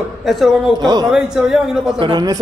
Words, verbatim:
Eso lo vamos a buscar oh. otra vez y se lo llevan y no pasa Pero nada.